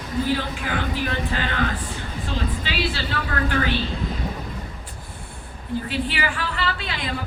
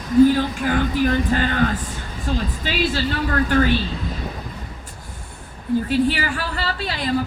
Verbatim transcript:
We don't count the antennas, so it stays at number three. And you can hear how happy I am